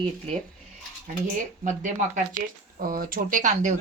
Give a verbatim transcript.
घेतली आहे आणि हे मध्यम आकारचे छोटे कांदे होते.